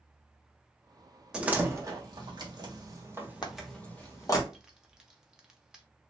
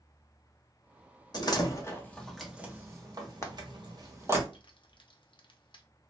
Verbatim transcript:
(no speech)